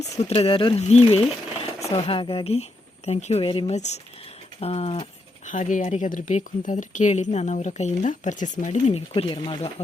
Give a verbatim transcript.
ಸೂತ್ರಧಾರರು ನೀವೇ. ಸೊ ಹಾಗಾಗಿ thank you very much. ಹಾಗೆ ಯಾರಿಗಾದರೂ ಬೇಕು ಅಂತಾದರೆ ಕೇಳಿ, ನಾನು ಅವರ ಕೈಯಿಂದ ಪರ್ಚೇಸ್ ಮಾಡಿ ನಿಮಗೆ ಕೊರಿಯರ್ ಮಾಡುವ.